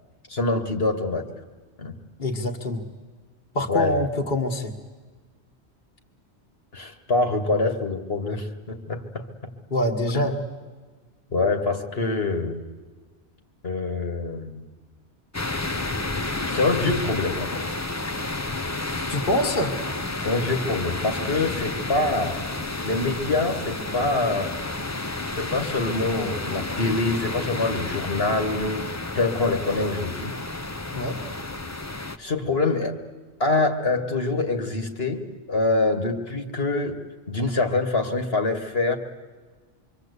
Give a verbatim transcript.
Son antidote, on va dire. Exactement. Par quoi on Ouais, peut commencer? pas reconnaître le problème. Ouais, déjà. Ouais, parce que euh, c'est un vieux problème en fait. Tu penses? C'est un vieux problème parce que c'est pas les médias, c'est pas c'est pas seulement la télé, c'est pas seulement le journal tel qu'on les connaît aujourd'hui. Ouais. Ce problème a, a toujours existé euh, depuis que, d'une certaine façon, il fallait faire